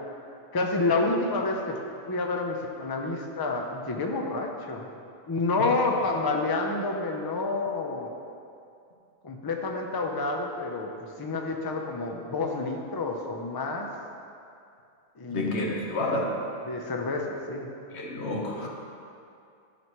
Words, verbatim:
Casi la última vez que fui a ver a mi psicoanalista, llegué borracho. No tambaleándome, no completamente ahogado, pero pues sí me había echado como dos litros o más ¿De qué? ¿De y cebada? de cerveza, sí. ¡Qué loco!